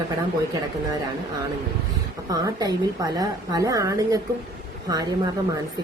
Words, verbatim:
പെടാൻ പോയി കിടക്കുന്നവരാണ് ആണുങ്ങൾ. അപ്പൊ ആ ടൈമിൽ പല പല ആണുങ്ങൾക്കും ഭാര്യമാരുടെ മാനസിക